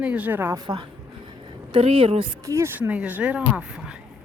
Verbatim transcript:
Жирафа. Три розкішних жирафа.